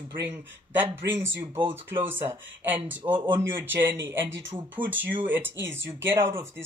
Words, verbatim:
bring that brings you both closer and on your journey, and it will put you at ease. You get out of this